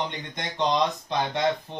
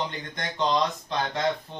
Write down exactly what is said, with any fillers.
हम लिख देते हैं cos पाई बाय फोर